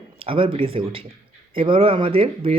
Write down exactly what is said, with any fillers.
আবার ব্রিজে উঠি। এবারও আমাদের ব্রিজ